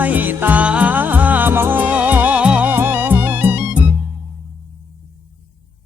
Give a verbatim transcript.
ตามอง